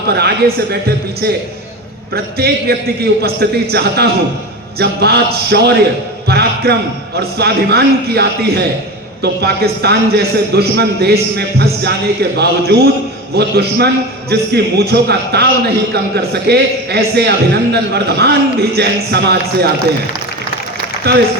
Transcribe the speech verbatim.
पर आगे से बैठे पीछे प्रत्येक व्यक्ति की उपस्थिति चाहता हूं। जब बात शौर्य, पराक्रम और स्वाभिमान की आती है तो पाकिस्तान जैसे दुश्मन देश में फंस जाने के बावजूद वो दुश्मन जिसकी मूंछों का ताव नहीं कम कर सके, ऐसे अभिनंदन वर्धमान भी जैन समाज से आते हैं। तब